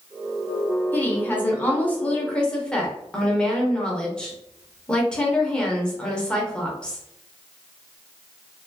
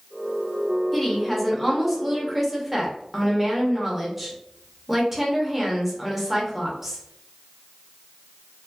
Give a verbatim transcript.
Pity has an almost ludicrous effect on a man of knowledge, like tender hands on a cyclops.